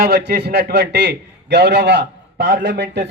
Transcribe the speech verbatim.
వచ్చేసినటువంటి గౌరవ పార్లమెంటు